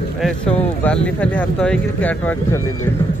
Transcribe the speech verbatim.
ए सब बाली फाली हाथ हो कैट वाक चलिए